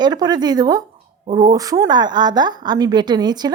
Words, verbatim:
এরপরে দিয়ে দেবো রসুন আর আদা আমি বেটে নিয়েছিলাম।